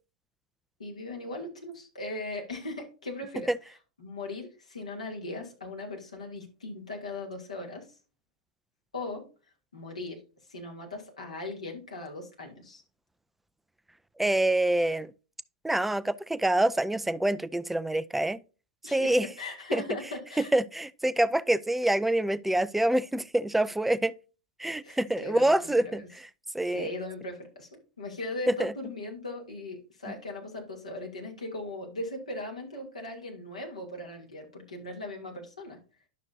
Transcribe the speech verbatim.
Y viven igual los chinos. Eh, ¿qué prefieres? ¿Morir si no nalgueas a una persona distinta cada doce horas? ¿O morir si no matas a alguien cada dos años? Eh, no, capaz que cada dos años se encuentre quien se lo merezca, ¿eh? Sí. Sí, capaz que sí, alguna investigación, ¿viste? Ya fue. Sí, yo ¿Vos? también prefiero eso. Sí, yo Sí. también prefiero eso. Imagínate, estás durmiendo y sabes que van a pasar doce horas y tienes que como desesperadamente buscar a alguien nuevo para nalguear, porque no es la misma persona.